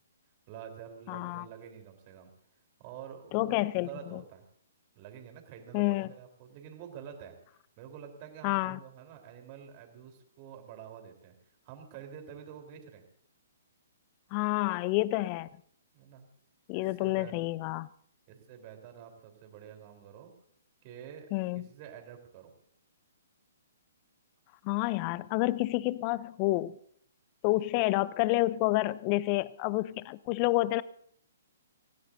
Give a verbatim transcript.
मतलब हजार लगेंगे, हाँ। लगेंगे कम से कम। और तो वो कैसे गलत लोगे? होता है। लगेंगे ना, खरीदने तो हम्म। पड़ेंगे आपको, लेकिन वो गलत है। मेरे को लगता है कि हम हाँ। वो है ना, एनिमल अब्यूज को बढ़ावा देते हैं। हम खरीदे तभी तो वो बेच रहे हैं। हाँ, ये तो है। है ना। ये तो इससे तुमने बेहतर सही कहा। इससे बेहतर आप सबसे बढ़िया काम करो कि हम्म। किसी से अडेप्ट करो। हाँ यार, अगर किसी के पास हो तो उससे अडॉप्ट कर ले उसको। अगर जैसे अब उसके कुछ लोग होते हैं ना,